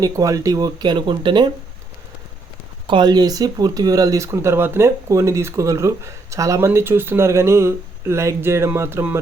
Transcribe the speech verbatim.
Quality okay అనుకుంటేనే call చేసి పూర్తి వివరాలు తీసుకున్న తర్వాతనే కోడ్ని తీసుకోగలరు. చాలామంది చూస్తున్నారు కానీ లైక్ చేయడం మాత్రం